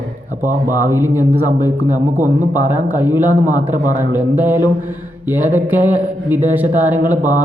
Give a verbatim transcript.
അപ്പോൾ ഭാവിയിൽ ഇനി എന്ത് സംഭവിക്കുന്നു നമുക്കൊന്നും പറയാൻ കഴിയില്ല എന്ന് മാത്രമേ പറയാനുള്ളൂ. എന്തായാലും ഏതൊക്കെ വിദേശ താരങ്ങൾ